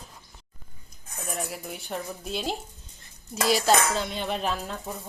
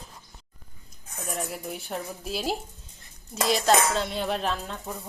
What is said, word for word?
এবার আগে দই শরবত দিয়ে নিই, দিয়ে তারপর আমি আবার রান্না করব।